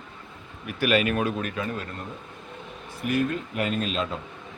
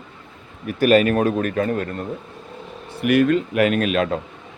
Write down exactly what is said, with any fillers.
വിത്ത് ലൈനിങ്ങോട് കൂടിയിട്ടാണ് വരുന്നത്. സ്ലീവിൽ ലൈനിങ് ഇല്ല കേട്ടോ.